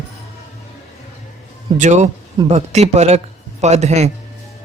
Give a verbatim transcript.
जो भक्तिपरक पद हैं